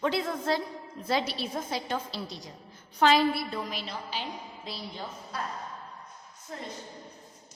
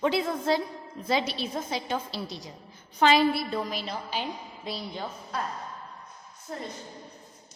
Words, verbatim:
What is a Z? Z is a set of integer. Find the domain and range of R. Solution.